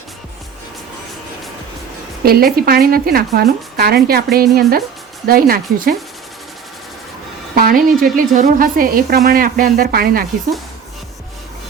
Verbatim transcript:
પહેલેથી પાણી નથી નાખવાનું, કારણ કે આપણે એની અંદર દહીં નાખ્યું છે. પાણીની જેટલી જરૂર હશે એ પ્રમાણે આપણે અંદર પાણી નાખીશું.